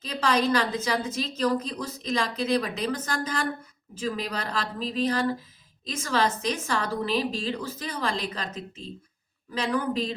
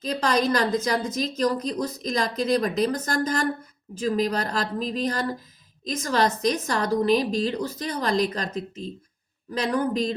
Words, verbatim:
ਕਿ ਭਾਈ ਨੰਦ ਚੰਦ ਜੀ ਕਿਉਂਕਿ ਉਸ ਇਲਾਕੇ ਦੇ ਵੱਡੇ ਮਸੰਦ ਹਨ, ਜ਼ਿੰਮੇਵਾਰ ਆਦਮੀ ਵੀ ਹਨ, ਇਸ ਵਾਸਤੇ ਸਾਧੂ ਨੇ ਬੀੜ ਉਸ ਦੇ ਹਵਾਲੇ ਕਰ ਦਿੱਤੀ। ਮੈਨੂੰ ਬੀੜ